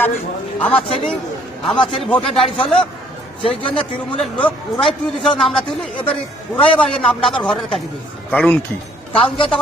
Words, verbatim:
আমার ছেলে আমার ছেলে ভোটে দাঁড়িয়ে ছিল, সেই জন্য তৃণমূলের লোক ওরাই তুলে দিয়েছিল, নামটা তুলি এবার ওরাই এবার নামটা আবার ঘরের কাছে দিয়েছে। কারণ কি? কারণ